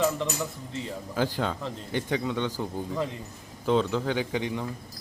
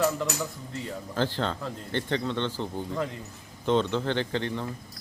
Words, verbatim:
ਅੰਦਰ ਅੰਦਰ ਸੁੱਦੀ ਆ। ਅੱਛਾ ਹਾਂਜੀ, ਇੱਥੇ ਮਤਲਬ ਸੋ ਪੂਗੀ। ਹਾਂਜੀ ਤੋਰ ਦੋ ਫਿਰ ਇੱਕ ਵਾਰੀ ਨਾ।